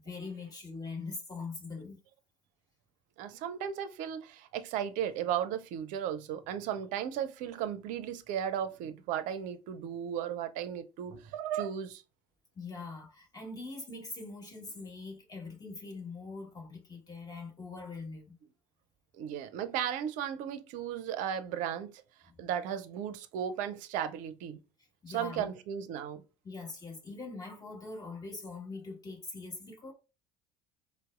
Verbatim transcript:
very mature and responsible. Uh, sometimes I feel excited about the future also, and sometimes I feel completely scared of it, what I need to do or what I need to choose. Yeah, and these mixed emotions make everything feel more complicated and overwhelming. Yeah, my parents want to me choose a branch that has good scope and stability. So I'm Yeah, confused now. yes, yes. Even my father always want me to take C S because